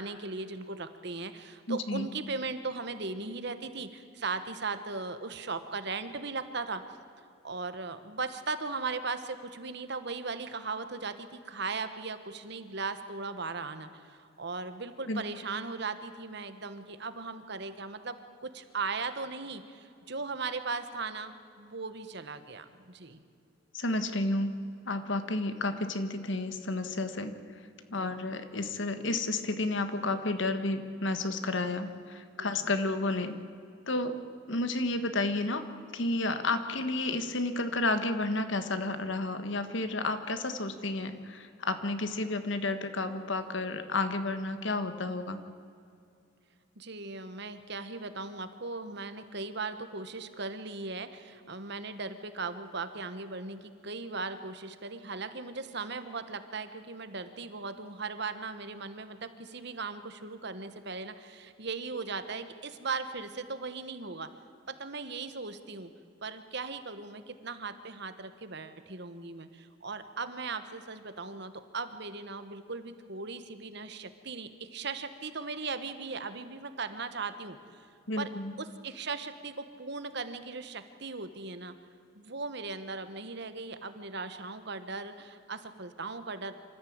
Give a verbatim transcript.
खाने के लिए जिनको रखते हैं, तो जी, उनकी पेमेंट तो हमें देनी ही रहती थी, साथ ही साथ अ, उस शॉप का रेंट भी लगता था और बचता तो हमारे पास से कुछ भी नहीं था। वही वाली कहावत हो जाती थी, खाया पिया कुछ नहीं, गिलास तोड़ा बारह आना। और बिल्कुल बिल्कुल। परेशान हो जाती थी मैं एकदम कि अब हम करें क्या? मतलब कुछ आया तो नहीं, जो हमारे पास था ना, वो भी चला गया। जी, समझ रही हूँ। आप वाक़ई काफ़ी चिंतित हैं इस समस्या से जी, और इस इस स्थिति ने आपको काफ़ी डर भी महसूस कराया, ख़ासकर लोगों ने। तो मुझे ये बताइए ना कि आपके लिए इससे निकल कर आगे बढ़ना कैसा र रहा या फिर आप कैसा सोचती हैं? आपने किसी भी अपने डर पे काबू पाकर आगे बढ़ना क्या होता होगा? जी, मैं क्या ही बताऊँ आपको, मैंने कई बार तो कोशिश कर ली है। अ, मैंने डर पे काबू पाके आगे बढ़ने की कई बार कोशिश करी। हालाँकि मुझे समय बहुत लगता है क्योंकि मैं डरती बहुत हूँ। हर बार ना मेरे मन में मतलब किसी भी काम को शुरू करने से पहले ना यही हो जाता है कि इस बार फिर से तो वही नहीं होगा। पर तब मैं यही सोचती हूँ, पर क्या ही करूँ मैं, कितना हाथ पे हाथ रख के बैठी रहूँगी मैं। और अब मैं आपसे सच बताऊँ ना, तो अब मेरी ना बिल्कुल भी थोड़ी-सी भी ना शक्ति नहीं, इच्छा शक्ति तो मेरी अभी भी है, अभी भी मैं करना चाहती हूँ। पर बिल्कुल। उस इच्छा शक्ति को पूर्ण करने की जो शक्ति होती है ना, वो मेरे अंदर अब नहीं रह गई है। अब निराशाओं का डर, असफलताओं का डर